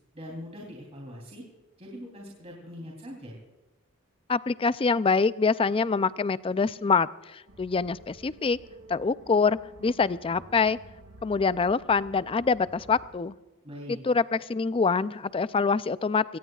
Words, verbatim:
dan mudah dievaluasi, jadi bukan sekedar pengingat saja. Aplikasi yang baik biasanya memakai metode SMART. Tujuannya spesifik, terukur, bisa dicapai, kemudian relevan, dan ada batas waktu. Baik, Fitur refleksi mingguan atau evaluasi otomatis